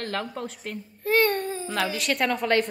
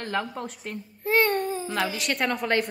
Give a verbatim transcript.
Lang poos, Pin. Nou, die zit daar nog wel even